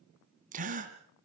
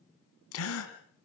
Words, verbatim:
(no speech)